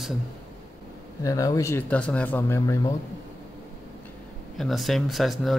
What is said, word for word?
And then I wish it doesn't have a memory mode and the same size